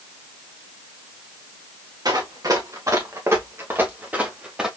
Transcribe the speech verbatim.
(no speech)